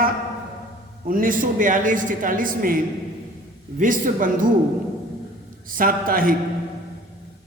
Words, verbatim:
उन्नीस सौ बयालीस तैंतालीस में विश्व बंधु साप्ताहिक